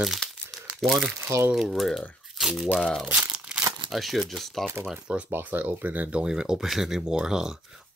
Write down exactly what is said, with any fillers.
one holo rare. Wow. I should just stop on my first box I opened and don't even open it anymore, huh?